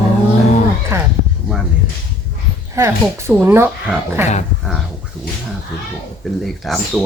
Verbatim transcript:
อ๋อค่ะประมาณนี้ห้าหกศูนย์เนาะค่ะห้าหกศูนย์ห้าศูนย์หกเป็นเลขสามตัว